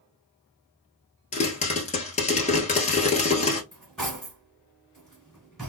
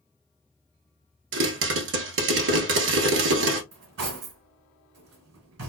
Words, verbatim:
(no speech)